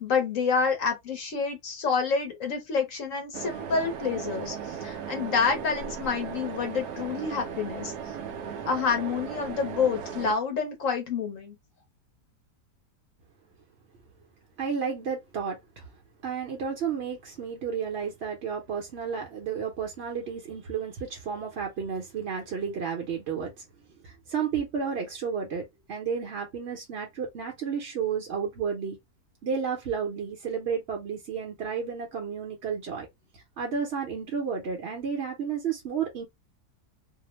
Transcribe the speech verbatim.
but they are appreciate solid reflection and simple pleasures, and that balance might be what the truly happiness, a harmony of the both loud and quiet moment. I like that thought, and it also makes me to realize that your personal the, your personalities influence which form of happiness we naturally gravitate towards. Some people are extroverted, and their happiness natu- naturally shows outwardly. They laugh loudly, celebrate publicly, and thrive in a communal joy. Others are introverted, and their happiness is more